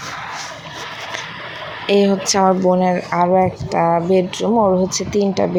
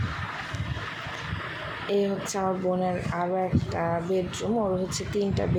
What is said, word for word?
এই হচ্ছে আমার বোনের আরও একটা বেডরুম, ওর হচ্ছে তিনটা